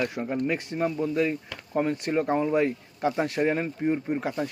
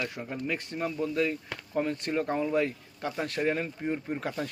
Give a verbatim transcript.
কারণ maximum বন্ধুরই comment ছিল কামাল ভাই কাতান শাড়ি আনেন, পিওর পিওর কাতান